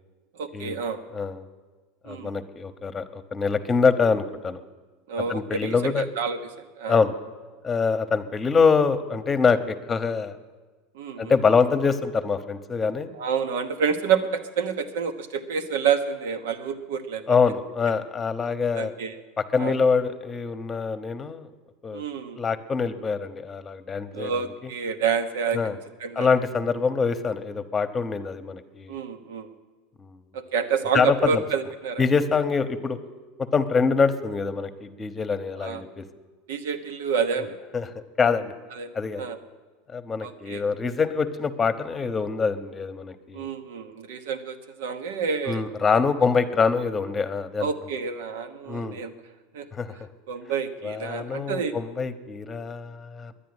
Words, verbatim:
ఈ ఓకే. ఆ! ఆ! ఆహ్, హ్మ్. మనకి ఒక ర ఒక నెల కిందట అనుకుంటాను. ఆ! అతని ఓకే. పెళ్ళిలో గూడా రీసెంట్‌గా చాలా రీసెంట్. ఆ! అవును. ఆహ్, అతని పెళ్ళిలో అంటే నాకెక్కువగా హ్మ్. అంటే హ్మ్. బలవంతం చేస్తుంటారు మా ఫ్రెండ్స్ గానీ అవును. అంటే ఫ్రెండ్స్ ఉన్నప్పుడు ఖచ్చితంగా, ఖచ్చితంగా ఒక స్టెప్పేసి వెళ్ళాల్సిందే. వాళ్ళు ఊరుకోరు లేపోతే. అవును. ఆ! అలాగా ఓకే. పక్కన ఆ! నిలబడి ఉన్న నేను ఒక హ్మ్. లాక్కొని వెళ్ళిపోయారండి. అలాగ డాన్స్ జేయడానికి. ఓకే. డాన్స్ ఏయాలి ఆ! ఖచ్చితంగా. అలాంటి సందర్భంలో వేశాను. ఏదో పాట ఉండిందది మనకి హ్మ్. హ్మ్. హ్మ్. ఓకే. అంటే సాంగ్ అప్పటి జానపదం వరకు అది సాంగ్. విన్నారా? డీజే సాంగ్ ఇప్పుడు మొత్తం ట్రెండ్ నడుస్తుంది గదా! మనకి డీజేలని ఆ! అలాగ జెప్పేసి. 'డీజే టిల్లు' అదా అండి? కాదండి. అదేనా? అది ఆ! గాదు. ఆహ్, మనకి ఓకే. ఏదో రీసెంట్‌గా వచ్చిన పాటనో ఏదో ఉందండి అది మనకి హుహు. రీసెంట్‌గా వచ్చిన సాంగే హ్మ్. 'రాను బొంబాయికి రాను' ఏదో ఉండే. ఆ! అదే ఓకే. అనుకుంటా. 'రాను హ్మ్. నేను బొంబాయికి రాను' రాను అంటే అది బొంబాయికి రాను